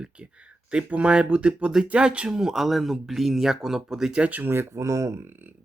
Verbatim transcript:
Типу, має бути по-дитячому, але, ну, блін, як воно по-дитячому, як воно